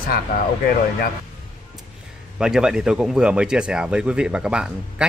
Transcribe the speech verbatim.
sạc ok rồi nha. Vâng, như vậy thì tôi cũng vừa mới chia sẻ với quý vị và các bạn cách